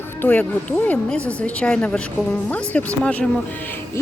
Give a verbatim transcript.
Хто як готує, ми зазвичай на вершковому маслі обсмажуємо